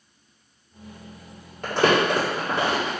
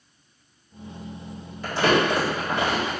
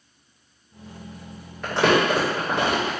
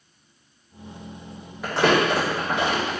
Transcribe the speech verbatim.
(no speech)